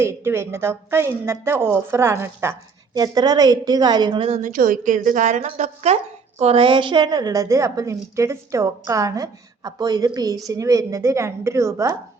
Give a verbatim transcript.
Rate വരുന്നത്. ഒക്കെ ഇന്നത്തെ ഓഫറാണ് കേട്ടോ. എത്ര റേറ്റ് കാര്യങ്ങളൊന്നും ചോദിക്കരുത്, കാരണം ഇതൊക്കെ കുറേശ്ശാണ് ഉള്ളത്. അപ്പോൾ ലിമിറ്റഡ് സ്റ്റോക്കാണ്. അപ്പോൾ ഇത് പീസിന് വരുന്നത് രണ്ട് രൂപ